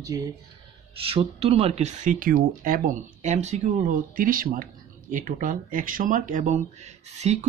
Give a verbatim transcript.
যে সত্তর মার্কের সিকিউ এবং এমসিকিউ হলো তিরিশ মার্ক, এই টোটাল একশো মার্ক এবং সিকিউ